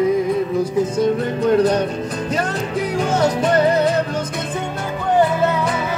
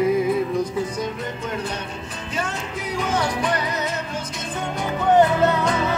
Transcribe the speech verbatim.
pueblos que se recuerdan, de antiguos pueblos que se recuerdan.